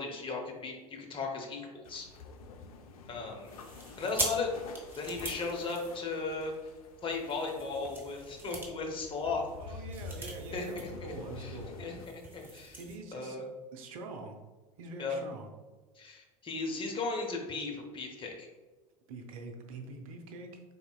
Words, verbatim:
that y'all could be, you could talk as equals. Um, and that was about it. Then he just shows up to play volleyball with with Sloth. Oh yeah, yeah, yeah. He's just uh, strong. He's very yeah. strong. He's he's going to B for Beefcake. Beefcake, beef, beef, beefcake.